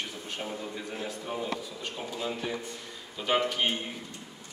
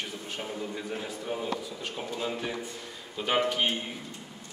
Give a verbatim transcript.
Zapraszamy do odwiedzenia strony. To są też komponenty, dodatki